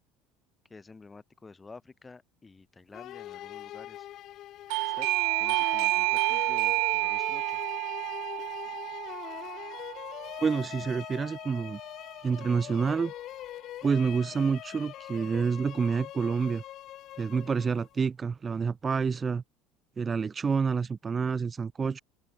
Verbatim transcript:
que es emblemático de Sudáfrica y Tailandia en algunos lugares. ¿Usted tiene así como algún platillo que le guste mucho? Bueno, si se refiere así como internacional, pues me gusta mucho lo que es la comida de Colombia, que es muy parecida a la tica, la bandeja paisa, eh, la lechona, las empanadas, el sancocho.